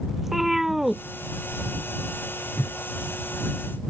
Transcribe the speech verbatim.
Ow!